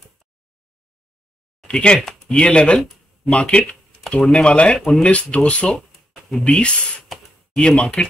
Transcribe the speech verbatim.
ठीक है, ये लेवल मार्केट तोड़ने वाला है उन्नीस दो सौ बीस, ये मार्केट